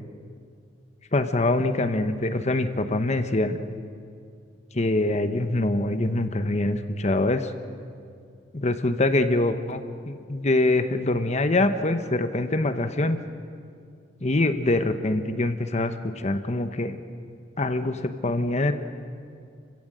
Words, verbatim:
pasaba únicamente, o sea, mis papás me decían que a ellos no, ellos nunca habían escuchado eso. Resulta que yo de- dormía allá, pues de repente en vacaciones, y de repente yo empezaba a escuchar como que algo se ponía